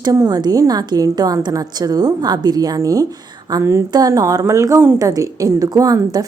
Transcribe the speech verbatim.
ఇష్టము అది, నాకేంటో అంత నచ్చదు ఆ బిర్యానీ, అంత నార్మల్గా ఉంటుంది, ఎందుకో అంత